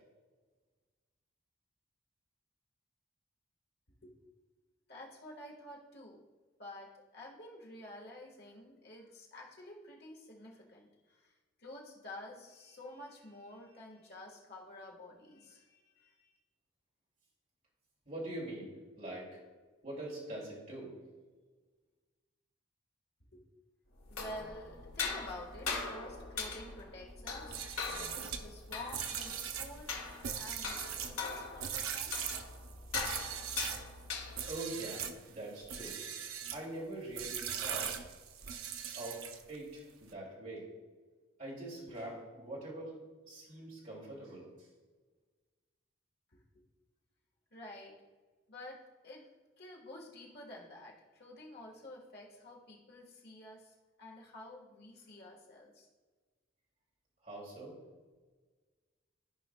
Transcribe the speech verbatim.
That's what I thought too. But I've been realizing it's actually pretty significant. Clothes does so much more than just cover our bodies. What do you mean? Like, what else does it do? Well, think about it. First, clothing protects us. It keeps us warm and cold and safe from the sun. Oh, yeah, that's true. I never really thought of it that way. I just grab whatever seems comfortable. Right. But it ki- goes deeper than that. Clothing also affects how people see us and how we see ourselves. How so?